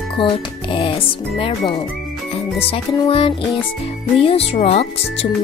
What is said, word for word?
called as marble. And the second one is we use rocks to